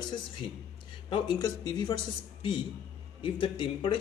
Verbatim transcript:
versus V. Now in case P V versus P, if the temperature